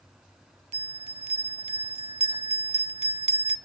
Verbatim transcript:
(no speech)